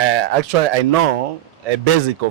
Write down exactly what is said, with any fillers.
Uh, actually, I know a basic of